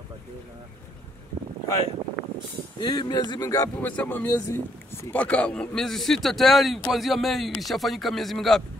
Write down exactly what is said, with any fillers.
Haya. Hii miezi mingapi umesema? Miezi mpaka miezi sita tayari, kuanzia Mei ishafanyika miezi mingapi?